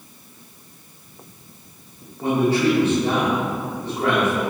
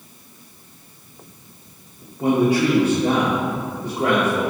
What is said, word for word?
When the tree was down, his grandfather